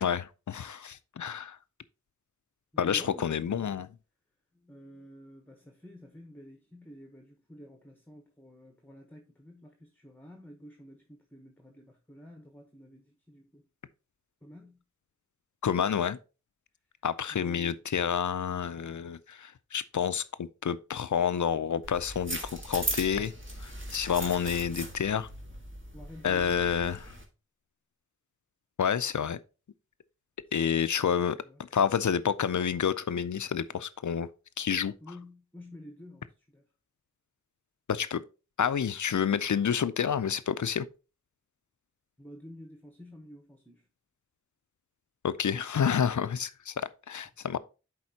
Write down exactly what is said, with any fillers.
Ouais. Bah là, je crois qu'on est bon, hein. Euh, bah ça fait, ça fait une belle équipe et bah, du coup les remplaçants pour, euh, pour l'attaque on peut mettre Marcus Thuram, à gauche on a dit qu'on pouvait mettre Bradley Barcola, à droite on avait dit qui du coup? Coman? Coman, ouais. Après, milieu de terrain, euh, je pense qu'on peut prendre en remplaçant du coup Kanté, si vraiment on est déter. Euh... Ouais, c'est vrai. Et Chouam... Enfin, en fait, ça dépend Kamavinga ou Chouameni, ça dépend ce qu'on... qui joue. Oui. Moi, je mets les deux en titulaire. Bah, tu peux. Ah oui, tu veux mettre les deux sur le terrain, mais c'est pas possible. Bah, deux milieux défensifs, un milieu offensif. Ok, ça, ça marche.